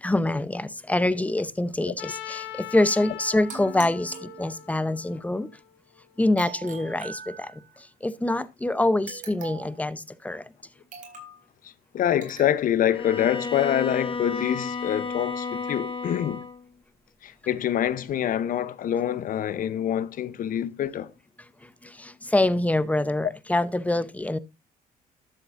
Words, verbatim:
Oh man, yes. Energy is contagious. If your cir- circle values fitness, balance, and growth, you naturally rise with them. If not, you're always swimming against the current. Yeah, exactly. Like uh, that's why I like uh, these uh, talks with you. It reminds me I am not alone uh, in wanting to live better. Same here, brother. Accountability and